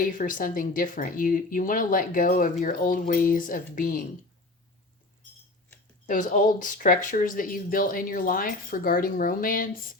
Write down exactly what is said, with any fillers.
for something different. You, you want to let go of your old ways of being. Those old structures that you've built in your life regarding romance,